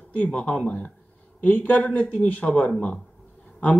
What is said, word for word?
মহামায়া, এই কারণে তিনি সবার মা।